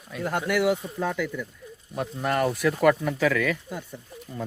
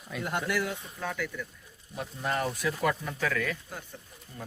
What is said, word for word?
ಇದು ಹದಿನೈದು ವರ್ಷ ಪ್ಲಾಟ್ ಐತ್ರಿ ಅದು. ಮತ್ತು ನಾ ಔಷಧ ಕೊಟ್ಟ ನಂತರ ರೀ ಸರ್